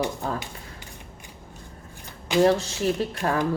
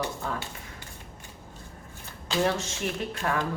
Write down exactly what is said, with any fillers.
up. Will she become